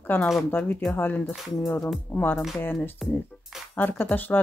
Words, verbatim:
kanalımda video halinde sunuyorum. Umarım beğenirsiniz. Arkadaşlar